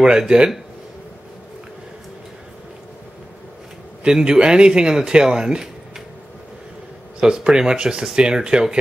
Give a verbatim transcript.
What I did, didn't do anything on the tail end, so it's pretty much just a standard tail cap.